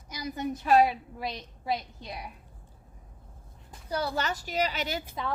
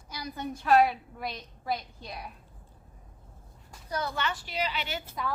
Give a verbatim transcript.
and some chard right right here. So last year I did salad.